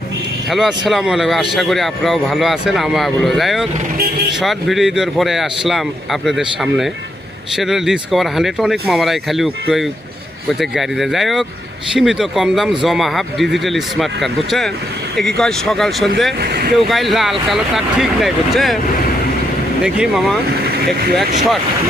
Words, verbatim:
Hello, আসসালামু আলাইকুম। আশা করি আপনারাও ভালো আছেন, আমরা ভালো। যাই হোক, শর্ট ভিডিও ঈদের পরে আসলাম আপনাদের সামনে। সেটা ডিসকভার হান্ড্রেড অনেক মামারাই খালি উক্তই কোথায় গাড়ি দেয়। যাই হোক, সীমিত কম দাম জমা হাফ ডিজিটাল স্মার্ট কার্ড, বুঝছেন? একই কয় সকাল সন্ধে কেউ গায়ে লাল কালো তার ঠিক নাই, বুঝছেন? দেখি মামা একটু এক শর্ট